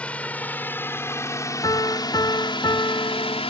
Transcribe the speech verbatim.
(no speech)